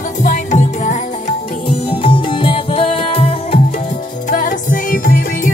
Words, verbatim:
never find a guy like me. Never. Gotta say, baby,